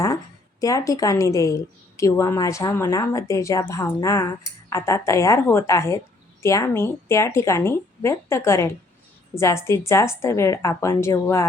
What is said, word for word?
त्या ठिकाणी देईल किंवा माझ्या मनामध्ये ज्या भावना आता तयार होत आहेत त्या मी त्या ठिकाणी व्यक्त करेल. जास्तीत जास्त वेळ आपण जेव्हा